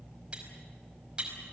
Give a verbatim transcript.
(no speech)